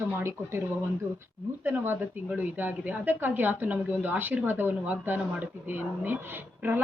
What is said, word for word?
ಮಾಡಿಕೊಟ್ಟಿರುವ ಒಂದು ನೂತನವಾದ ತಿಂಗಳು ಇದಾಗಿದೆ. ಅದಕ್ಕಾಗಿ ಆತ ನಮಗೆ ಒಂದು ಆಶೀರ್ವಾದವನ್ನು ವಾಗ್ದಾನ ಮಾಡುತ್ತಿದ್ದೇನೆ. ಪ್ರಹ್ಲಾದ